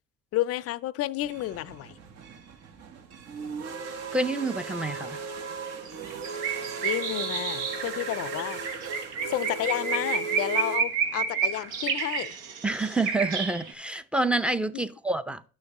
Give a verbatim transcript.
รู้ไหมคะว่าเพื่อนยื่นมือมาทำไมเพื่อนยื่นมือไปทำไมคะยื่นมือมาเพื่อที่จะบอกว่าส่งจักรยานมาเดี๋ยวเราเอาเอาจักรยานขึ้นให้ ตอนนั้นอายุกี่ขวบอะ